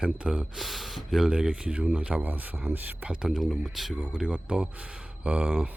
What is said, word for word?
텐트 열네 개 기준을 잡아서 한 십팔 톤 정도 묻히고, 그리고 또 어